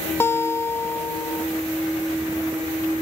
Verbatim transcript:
(no speech)